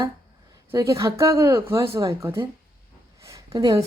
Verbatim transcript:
그래서 이렇게 각각을 구할 수가 있거든. 근데 여기서